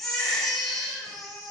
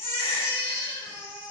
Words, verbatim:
(no speech)